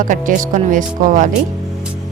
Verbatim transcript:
Cut చేసుకొని వేసుకోవాలి.